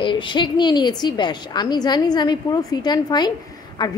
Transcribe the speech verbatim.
Shake নিয়ে নিয়েছি, ব্যাস। আমি জানি যে আমি পুরো ফিট অ্যান্ড ফাইন। আর